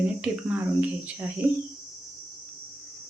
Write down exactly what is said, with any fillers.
टीप मारून घ्यायची आहे.